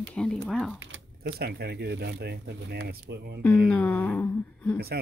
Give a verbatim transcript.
Candy, wow. Those sound kind of good, don't they? The banana split one. No. It sounds